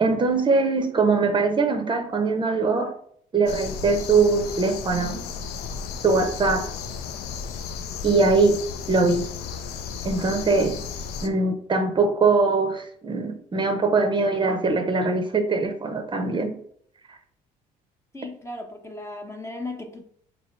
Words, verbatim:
Entonces, como me parecía que me estaba escondiendo algo, le revisé su teléfono, su WhatsApp, y ahí lo vi. Entonces, mm, tampoco mm, me da un poco de miedo ir a decirle que le revisé el teléfono también. Sí, claro, porque la manera en la que tú